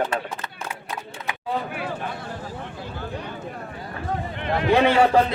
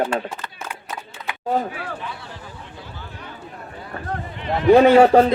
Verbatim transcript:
ಕರ್ನಾಟಕ ಏನು ಇವತ್ತೊಂದು